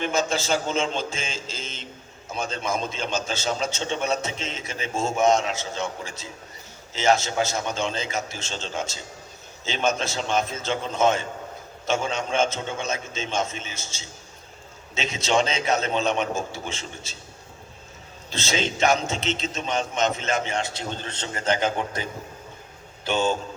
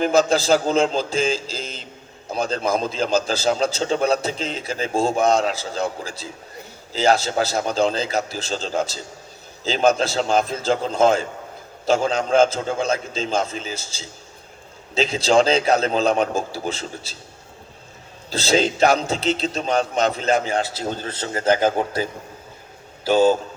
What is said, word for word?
মাদ্রাসাগুলোর মধ্যে এই আমাদের মাহমুদিয়া মাদ্রাসা, আমরা ছোটবেলা থেকেই এখানে বহুবার আসা যাওয়া করেছি। এই আশেপাশে আমাদের অনেক আত্মীয় স্বজন আছে। এই মাদ্রাসার মাহফিল যখন হয় তখন আমরা ছোটবেলায় কিন্তু এই মাহফিলে এসেছি, দেখেছি, অনেক আলেম ওলামার বক্তব্য শুনেছি। তো সেই টান থেকেই কিন্তু মাহফিলে আমি আসছি হুজুরের সঙ্গে দেখা করতে। তো